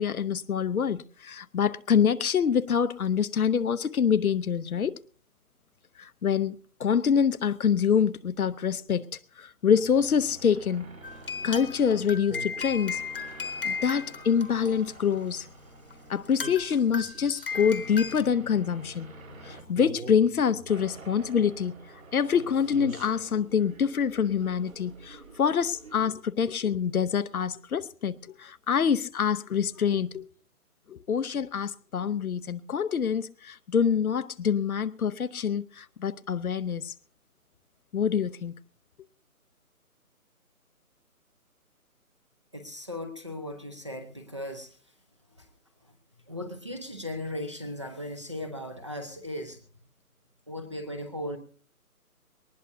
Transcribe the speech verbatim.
we are in a small world. But connection without understanding also can be dangerous, right? When continents are consumed without respect, resources taken, cultures reduced to trends, that imbalance grows. Appreciation must just go deeper than consumption. Which brings us to responsibility. Every continent asks something different from humanity. Forests ask protection, desert ask respect, ice ask restraint, ocean asks boundaries, and continents do not demand perfection but awareness. What do you think? It's so true what you said because what the future generations are going to say about us is what we are going to hold